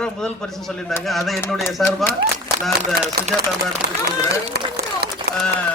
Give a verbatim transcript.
முதல் பரிசு சொல்லியிருந்தாங்க. அதை என்னுடைய சார்பா நான் அந்த சுஜாதா மேடத்துக்கு கொடுக்குறேன்.